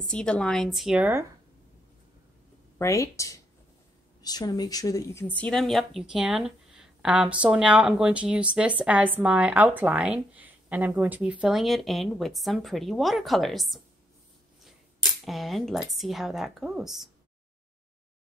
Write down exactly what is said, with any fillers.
See the lines here, right? Just trying to make sure that you can see them. Yep, you can. Um, so now I'm going to use this as my outline, and I'm going to be filling it in with some pretty watercolors. And let's see how that goes.